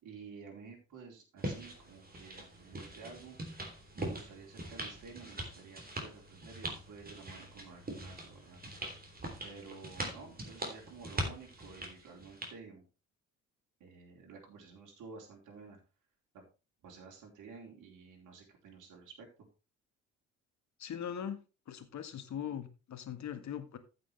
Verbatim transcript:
Y a mí, pues, así como que aprender algo, me gustaría acerca del tema, me gustaría pues, aprender y después de la mano como relacionarlo, ¿verdad? Pero no, eso sería como lo único y realmente eh, la conversación estuvo bastante buena, la pasé bastante bien y no sé qué opina usted al respecto. Sí, no, no, por supuesto, estuvo bastante divertido, pues,